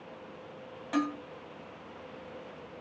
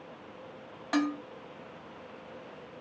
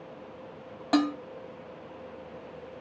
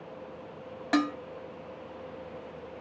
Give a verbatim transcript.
(no speech)